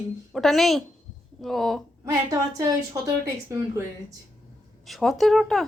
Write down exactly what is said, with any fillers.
ওটা নেই ও, একটা বাচ্চা ওই সতেরোটা এক্সপেরিমেন্ট করে নিয়েছে। সতেরোটা?